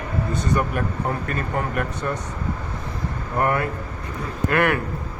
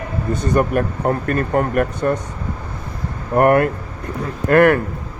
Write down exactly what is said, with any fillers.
This is the company from Lexus. Uh, and